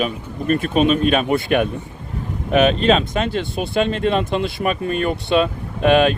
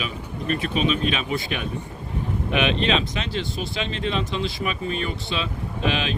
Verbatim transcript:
Bugünkü konuğum İrem, hoş geldin. Ee, İrem, sence sosyal medyadan tanışmak mı yoksa e,